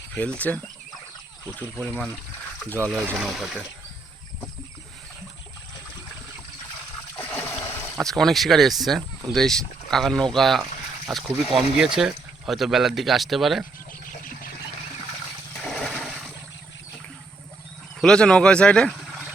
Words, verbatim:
ফেলছে, প্রচুর পরিমাণ জল হয়েছে নৌকাতে। আজকে অনেক শিকারি এসছে, কিন্তু এই কাকার নৌকা আজ খুবই কম গিয়েছে, হয়তো বেলার দিকে আসতে পারে। ফুল আছে নৌকার সাইডে।